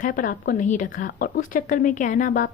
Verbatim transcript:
रखा है पर आपको नहीं रखा, और उस चक्कर में क्या है ना, अब आप